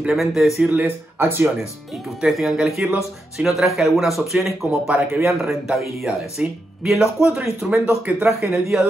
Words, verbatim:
simplemente decirles acciones y que ustedes tengan que elegirlos, sino traje algunas opciones como para que vean rentabilidades, ¿sí? Bien, los cuatro instrumentos que traje en el día de